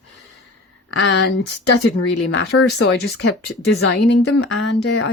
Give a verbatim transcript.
And that didn't really matter, so I just kept designing them, and uh, I